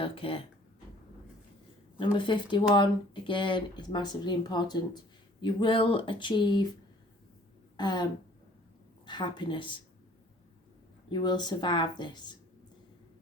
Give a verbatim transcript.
Okay. Number fifty-one, again, is massively important. You will achieve um, happiness. You will survive this.